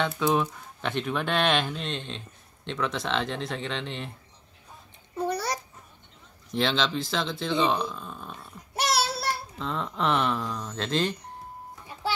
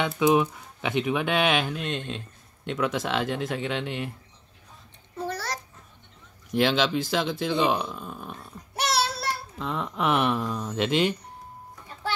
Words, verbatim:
Satu, kasih dua deh nih. Ini protes aja nih saya kira nih. Mulut? Ya nggak bisa, kecil kok. Memang. Uh -uh. Jadi